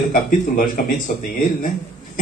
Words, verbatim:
No capítulo, logicamente, só tem ele, né?